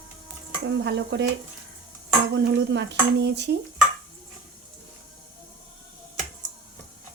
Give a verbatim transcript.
ভালো করে লবণ হলুদ মাখিয়ে নিয়েছি।